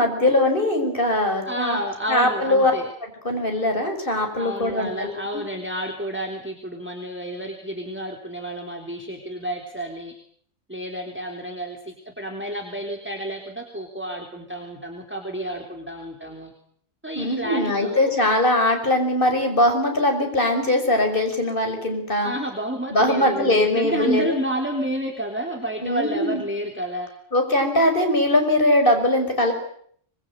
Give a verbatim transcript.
మధ్యలోని ఇంకా ఆ! అవును. చేపలు అంతే. అవి పట్టుకొని వెళ్లారా? చేపలు అవును. కూడా అలా ఉంటాయి కదా! అవునండి. ఆడుకోవడానికి ఇప్పుడు మనం ఇదివరకు రింగ్ ఆడుకునేవాళ్ళం. అవి షటిల్ బ్యాట్స్ అని, లేదంటే అందరం కలిసి ఇప్పుడు అమ్మాయిలు, అబ్బాయిలు తేడా లేకుండా ఖోఖో ఆడుకుంటా ఉంటాము. కబడ్డీ ఆడుకుంటా ఉంటాము. సో, ఈ హుహు. ఫ్లాట్‌లో అయితే చాలా ఆటలన్నీ మరి బహుమతులవి ప్లాన్ చేసారా? గెలిచిన వాళ్ళకింత అహా! బహుమతులేమివ్వలేదు. బహుమతులేమి ఎందుకంటే అందరం ఇవ్వలేదా? మాలో మేమే కదా! బయట హుహు. వాళ్ళెవరు లేరు కదా! ఓకే. అంటే అదే మీలో మీరే డబ్బులింత కలెక్ట్